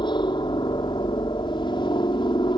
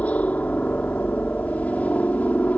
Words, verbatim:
(no speech)